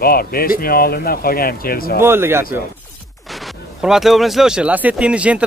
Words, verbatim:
Bor, besh ming oldindan qolgan kelsa. Bo'ldi, gap yo'q. Hurmatli obunachilar, o'sha Lacetti'ni